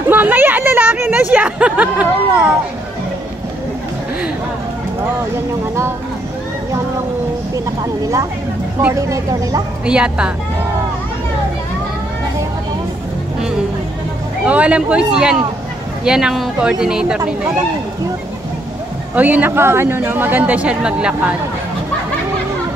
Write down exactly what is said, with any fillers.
Mamaya lalaki na siya. Oo nga. Oh, yan yung ano, yan yung pinaka-ano nila, coordinator nila. Yata. Mm. Oh, alam ko is yan. Yan ang coordinator nila. Oh, yun naka ano no, maganda siya maglakad.